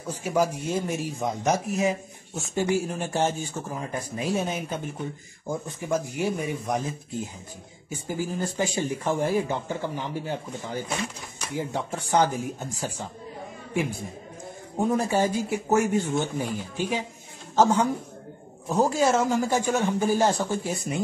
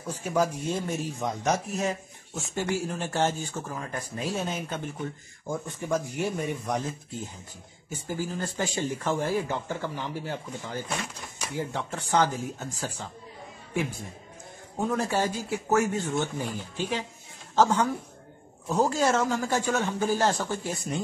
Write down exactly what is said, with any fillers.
उसके बाद ये मेरी वालदा की है, उस पर भी इन्होंने कहा जी इसको कोरोना टेस्ट नहीं लेना है इनका बिल्कुल। और उसके बाद ये मेरे वालिद की है जी, इस पे भी इन्होंने स्पेशल लिखा हुआ है। ये डॉक्टर का नाम भी मैं आपको बता देता हूँ, ये डॉक्टर साद अली अंसर साहब पिम्स में, उन्होंने कहा जी कि कोई भी जरूरत नहीं है। ठीक है, अब हम हो गए अराउंड, हमें कहा चलो अल्हम्दुलिल्लाह ऐसा कोई केस नहीं